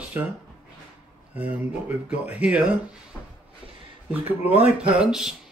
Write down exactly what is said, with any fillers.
And what we've got here is a couple of iPads